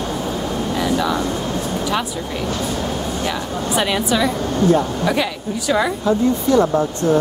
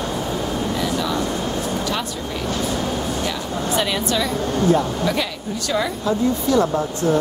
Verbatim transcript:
and um, catastrophe. Yeah. Does that answer? Yeah. Okay. You sure? How do you feel about uh,